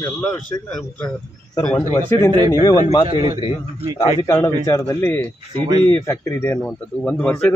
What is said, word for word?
ಎಲ್ಲ ವಿಷಯಕ್ಕೆ ಉತ್ತರ ಸರ್. ಒಂದು ವರ್ಷದಿಂದ ನೀವೇ ಒಂದು ಮಾತು ಹೇಳಿದ್ರಿ, ರಾಜಕಾರಣ ವಿಚಾರದಲ್ಲಿ ಸಿಡಿ ಫ್ಯಾಕ್ಟರಿ ಇದೆ ಅನ್ನುವಂಥದ್ದು. ಒಂದು ವರ್ಷದ